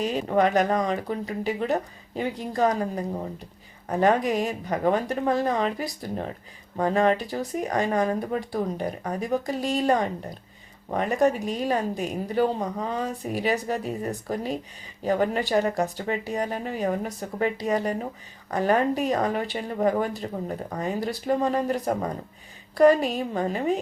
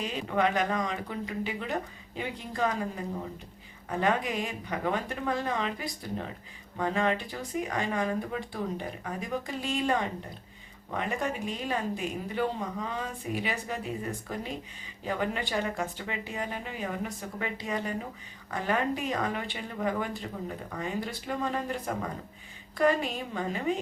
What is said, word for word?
వాళ్ళు అలా ఆడుకుంటుంటే కూడా ఈమెకి ఇంకా ఆనందంగా ఉంటుంది. అలాగే భగవంతుడు మనల్ని ఆడిపిస్తున్నాడు, మన ఆట చూసి ఆయన ఆనందపడుతూ ఉంటారు. అది ఒక లీల అంటారు. వాళ్ళకి అది లీల అంతే. ఇందులో మహా సీరియస్గా తీసేసుకొని ఎవరినో చాలా కష్టపెట్టియాలనో ఎవరినో సుఖపెట్టియాలనో అలాంటి ఆలోచనలు భగవంతుడికి ఉండదు. ఆయన దృష్టిలో మనందరూ సమానం. కానీ మనమే